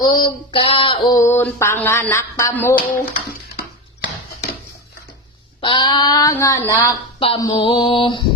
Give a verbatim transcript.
Og kaon panganak pa mo, panganak pa mo.